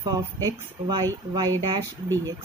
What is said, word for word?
of x, y, y dash dx.